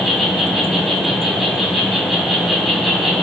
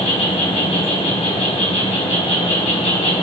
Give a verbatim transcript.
(no speech)